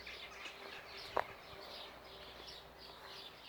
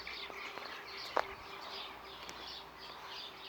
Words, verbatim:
(no speech)